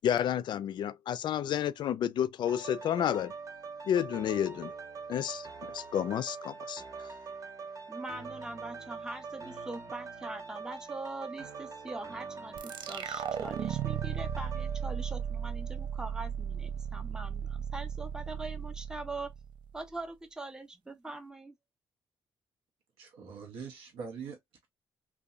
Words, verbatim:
گردنت هم میگیرم. اصلا هم ذهنتون رو به دو تا و سه تا نبرید، یه دونه یه دونه. اس اس گاماس گاماس. ممنونم بچه ها، هر سه دو صحبت کردم. بچه ها لیست سیاه هر چقدر دوست داشت چالش میگیره، بقیه چالشاتون من اینجا رو کاغذ می نویسم. ممنونم. سر صحبت آقای مجتبی با تعارف چالش بفرمایید. چالش برای